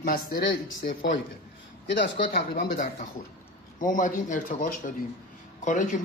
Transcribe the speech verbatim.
مستر ایکس پنج یه دستگاه تقریبا به در نخور. ما اومدیم ارتقاش دادیم، کارایی که